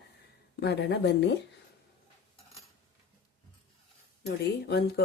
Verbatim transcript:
ಮಾಡೋಣ ಬನ್ನಿ. ನೋಡಿ ಒಂದು